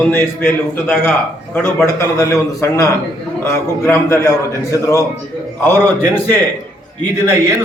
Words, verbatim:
ಒಂದನೇ ಇಸ್ವಿಯಲ್ಲಿ ಹುಟ್ಟಿದಾಗ ಕಡು ಬಡತನದಲ್ಲಿ ಒಂದು ಸಣ್ಣ ಕುಗ್ರಾಮದಲ್ಲಿ ಅವರು ಜನಿಸಿದ್ರು. ಅವರು ಜನಿಸಿ ಈ ದಿನ ಏನು